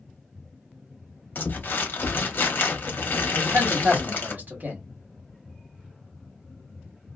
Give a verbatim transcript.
It depends on Tasman first, okay?